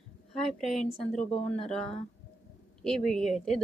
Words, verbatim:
Hi friends, అందరూ బాగున్నారా? ఈ వీడియో అయితే